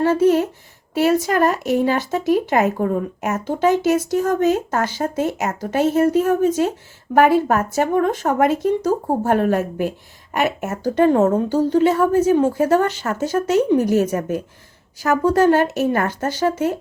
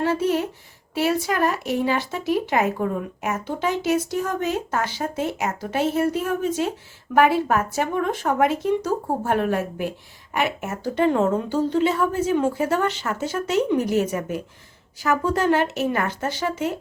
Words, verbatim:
না দিয়ে তেল ছাড়া এই নাস্তাটি ট্রাই করুন। এতটাই টেস্টি হবে, তার সাথে এতটাই হেলদি হবে যে বাড়ির বাচ্চা বড় সবারই কিন্তু খুব ভালো লাগবে। আর এতটা নরম তুলতুলে হবে যে মুখে দেওয়ার সাথে সাথেই মিলিয়ে যাবে। সাবুদানার এই নাস্তার সাথে